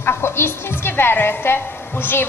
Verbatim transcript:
Ako istinski verujete u život